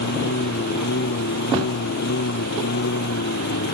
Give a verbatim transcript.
(no speech)